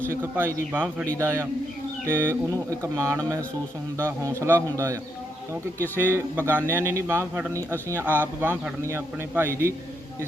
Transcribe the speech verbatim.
ਸਿੱਖ ਭਾਈ ਦੀ ਬਾਂਹ ਫੜੀਦਾ ਆ ਤੇ ਉਹਨੂੰ ਇੱਕ ਮਾਣ ਮਹਿਸੂਸ ਹੁੰਦਾ, ਹੌਸਲਾ ਹੁੰਦਾ ਆ, ਕਿਉਂਕਿ ਕਿਸੇ ਬਗਾਨਿਆਂ ਨੇ ਨਹੀਂ ਬਾਂਹ ਫੜਨੀ, ਅਸੀਂ ਆਪ ਬਾਂਹ ਫੜਨੀ ਆ ਆਪਣੇ ਭਾਈ ਦੀ।